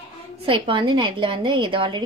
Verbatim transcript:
So இப்போ வந்து நான் இதுல வந்து இது ஆல்ரெடி